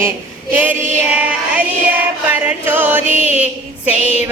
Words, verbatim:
எரிய அரிய பரஞ்சோதி செய்வ